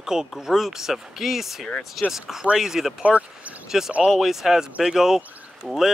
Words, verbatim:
Groups of geese here. It's just crazy. The park just always has big old live